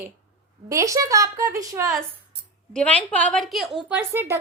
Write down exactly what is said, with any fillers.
बेशक आपका विश्वास डिवाइन पावर के ऊपर से